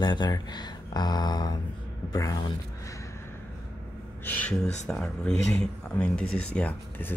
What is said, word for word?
leather um, brown shoes that are really, I mean, this is, yeah, this is